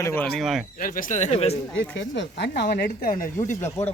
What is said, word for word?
நீங்க வாங்க. அவன் எடுத்து அவனை யூடியூப்ல போட